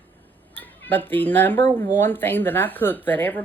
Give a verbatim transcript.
But the number one thing that I cook that everybody